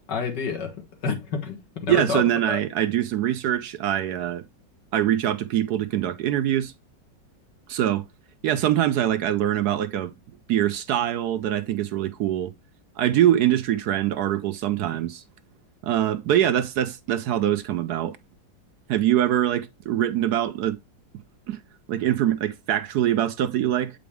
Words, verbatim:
idea. Yeah, so and then I, I do some research. I uh, I reach out to people to conduct interviews. So yeah, sometimes I like I learn about like a beer style that I think is really cool. I do industry trend articles sometimes. Uh, but yeah, that's that's that's how those come about. Have you ever like written about uh, like inform like factually about stuff that you like?